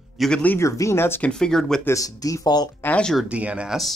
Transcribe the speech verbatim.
You could leave your V NETs configured with this default Azure D N S,